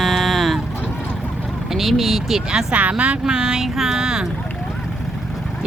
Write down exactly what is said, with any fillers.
อันนี้มีจิตอาสามากมายค่ะ